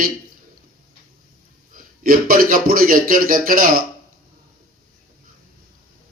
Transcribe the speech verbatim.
ఎప్పటికప్పుడు ఎక్కడికక్కడ